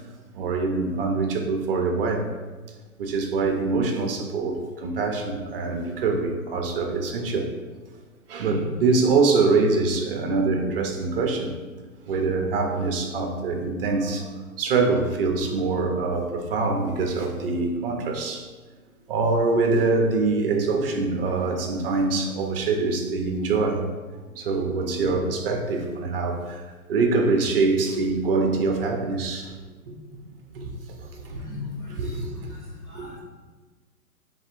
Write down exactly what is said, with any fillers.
or even unreachable for a while, which is why emotional support, compassion, and recovery are so essential. But this also raises another interesting question whether happiness after intense struggle feels more uh, profound because of the contrast, or whether the exhaustion uh, sometimes overshadows the joy. So, what's your perspective on how recovery shapes the quality of happiness?